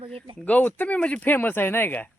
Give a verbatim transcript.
बघितलं गौतमी म्हणजे फेमस आहे नाही का?